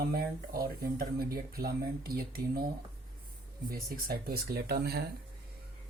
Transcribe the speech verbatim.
Filament और intermediate filament, ये तीनों बेसिक साइटोस्केलेटन है।